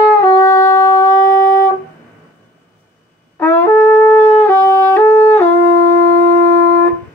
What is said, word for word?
(no speech)